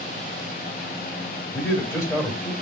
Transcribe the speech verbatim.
We did it just out of